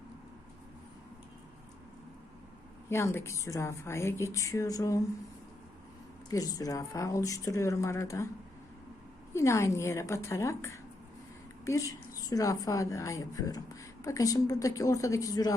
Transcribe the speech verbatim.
Yandaki zürafaya geçiyorum. Bir zürafa oluşturuyorum arada. Yine aynı yere batarak bir zürafa daha yapıyorum. Bakın şimdi buradaki ortadaki zürafa